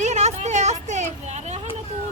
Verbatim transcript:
আস্তে আস্তে